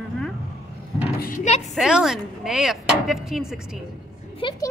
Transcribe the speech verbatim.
Mm-hmm. Next. Phil and Naya, fifteen sixteen. fifteen